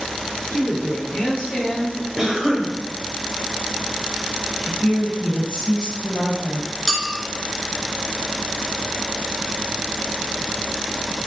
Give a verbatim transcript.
He was doing handstand. To hear he had ceased to love her.